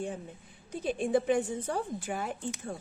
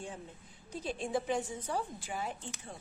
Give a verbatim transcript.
हमने, ठीक है, in the presence of dry ether.